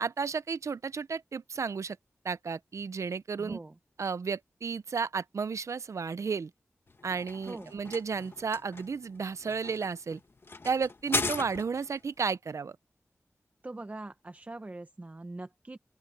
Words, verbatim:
आता अशा काही छोट्या-छोट्या टिप्स सांगू शकता का, की जेणेकरून हो. अ, व्यक्तीचा आत्मविश्वास वाढेल आणि हो. म्हणजे ज्यांचा अगदीच ढासळलेला असेल, त्या व्यक्तींनी तो वाढवण्यासाठी काय करावं? तो बघा अशा वेळेस ना नक्कीच